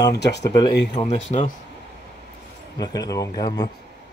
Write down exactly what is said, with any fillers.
Down adjustability on this now. I'm looking at the wrong camera.